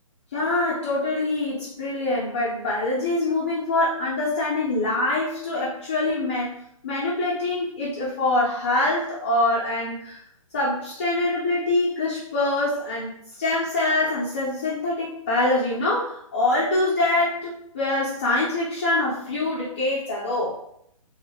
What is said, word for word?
Yeah, totally. It's brilliant. But biology is moving for understanding life to actually ma- manipulating it for health or and sustainability, CRISPRs and stem cells and syn- synthetic biology. You know, all those that were science fiction a few decades ago.